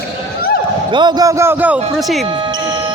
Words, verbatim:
Go, go, go, go. Proceed.